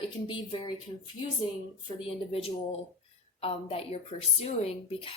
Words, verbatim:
It can be very confusing for the individual um, that you're pursuing because